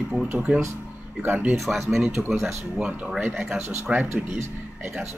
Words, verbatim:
people tokens. You can do it for as many tokens as you want. All right, I can subscribe to this. I can